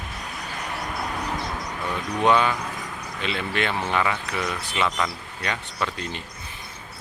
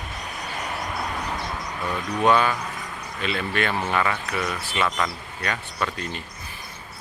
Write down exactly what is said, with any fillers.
dua L M B yang mengarah ke selatan, ya, seperti ini.